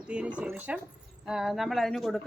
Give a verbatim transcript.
എത്തിയതിന് ശേഷം നമ്മൾ അതിന് കൊടുക്കുന്ന